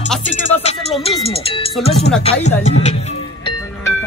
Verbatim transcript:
Así que vas a hacer lo mismo, solo es una caída libre.